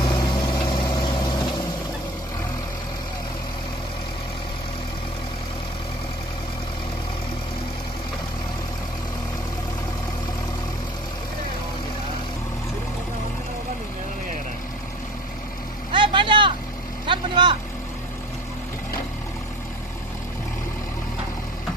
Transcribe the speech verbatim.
பண்ணி வா.